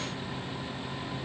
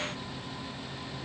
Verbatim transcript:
(no speech)